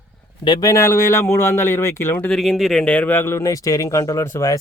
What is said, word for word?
డెబ్బై నాలుగు వేల మూడు వందల ఇరవై కిలోమీటర్ తిరిగింది. రెండు ఎయిర్ బ్యాగులు ఉన్నాయి, స్టీరింగ్ కంట్రోలర్స్, వాయిస్